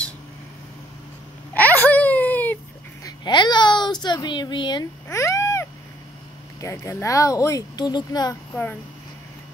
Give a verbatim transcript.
Hello, Siberian. Gagalaw. Uy, tulog na. Karan.